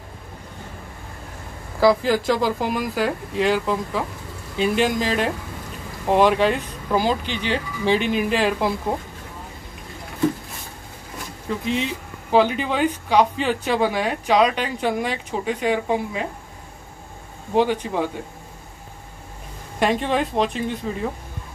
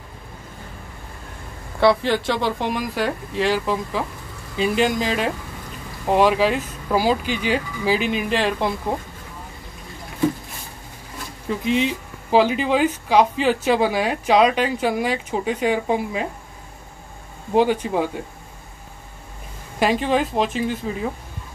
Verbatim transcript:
काफ़ी अच्छा परफॉर्मेंस है ये एयर पंप का, इंडियन मेड है। और गाइस प्रमोट कीजिए made in India air pump को, क्योंकि क्वालिटी वाइज काफ़ी अच्छा बना है। चार टैंक चलना है एक छोटे से एयर पंप में, बहुत अच्छी बात है। Thank you guys watching this video.